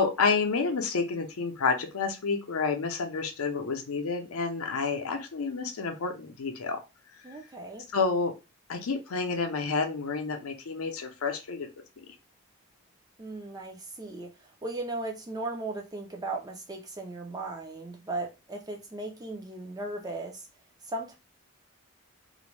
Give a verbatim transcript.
Oh, I made a mistake in a team project last week where I misunderstood what was needed and I actually missed an important detail. Okay. So I keep playing it in my head and worrying that my teammates are frustrated with me. Mm, I see. Well, you know, it's normal to think about mistakes in your mind, but if it's making you nervous, sometimes